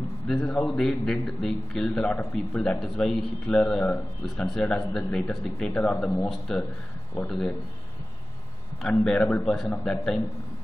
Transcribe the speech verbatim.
This is how they did. They killed a lot of people. That is why Hitler uh, is considered as the greatest dictator or the most uh, what to say unbearable person of that time.